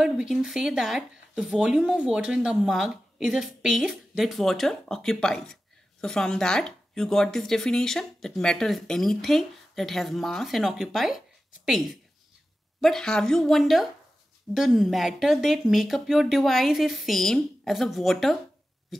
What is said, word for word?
we can say that the volume of water in the mug is a space that water occupies. So from that, you got this definition that matter is anything that has mass and occupy space. But have you wondered, the matter that make up your device is same as the water which